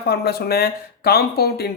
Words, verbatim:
formula சொன்னேன், compound